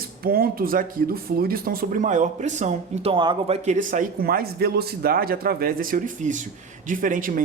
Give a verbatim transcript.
pontos aqui do fluido estão sob maior pressão, então a água vai querer sair com mais velocidade através desse orifício, diferentemente